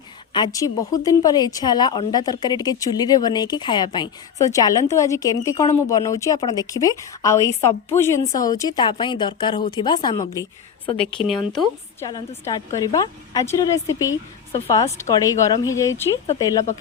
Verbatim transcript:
आज बहुत दिन पर इच्छा है अंडा तरकारी टिके चुली रे बनै कि खाया पाई सो चलतु आज केमती कौन मु बनाऊँगी आपड़ देखिए आई सबू जिनस होची तापाई दरकार होथिबा सामग्री सो देखि नियंतु चलतु स्टार्ट करबा आज रेसिपी। सो फास्ट कड़ाई गरम हो जाइए तो तेल पके